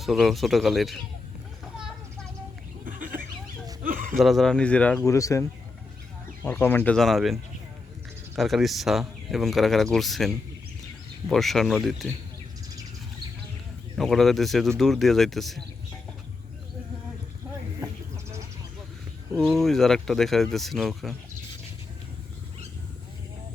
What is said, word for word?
ছোট ছোটকালের যারা যারা নিজেরা ঘুরেছেন আমার কমেন্টে জানাবেন কার কার ইচ্ছা এবং কারা কারা ঘুরছেন বর্ষার নদীতে। নৌকাটা যাইতেছে দূর দিয়ে যাইতেছে, ওই যার একটা দেখা যাইতেছে নৌকা।